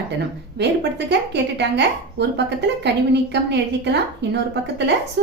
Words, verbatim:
கட்டணும். வேறுபடுத்துக கேட்டுட்டாங்க. ஒரு பக்கத்துல கழிவு நீக்கம்னு எழுதிக்கலாம், இன்னொரு பக்கத்துல